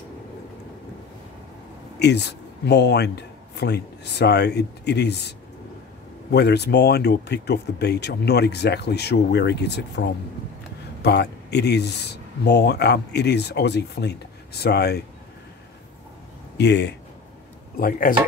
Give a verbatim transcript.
is mined flint. So it, it is, whether it's mined or picked off the beach, I'm not exactly sure where he gets it from, but it is my um it is Aussie flint. So yeah, like as a,